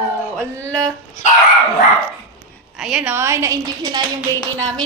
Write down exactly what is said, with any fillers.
Oh, Allah. Ayan o, na-injection na yung baby namin.